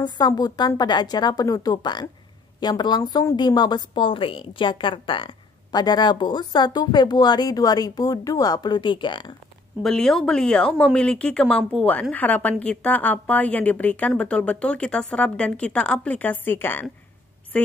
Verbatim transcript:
sambutan pada acara penutupan yang berlangsung di Mabes Polri, Jakarta pada Rabu satu Februari dua ribu dua puluh tiga. Beliau-beliau memiliki kemampuan, harapan kita apa yang diberikan betul-betul kita serap dan kita aplikasikan,